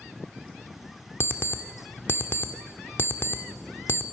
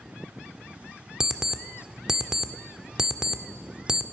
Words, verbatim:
(no speech)